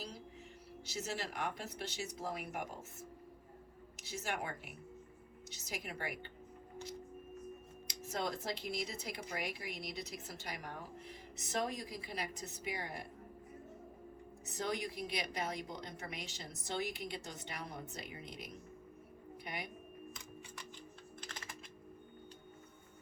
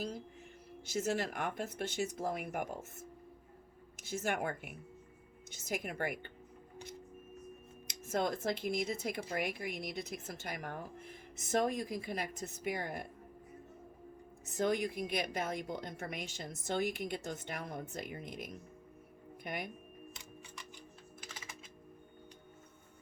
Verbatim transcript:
She's in an office, but she's blowing bubbles. She's not working. She's taking a break. So it's like you need to take a break or you need to take some time out so you can connect to spirit, so you can get valuable information, so you can get those downloads that you're needing. Okay?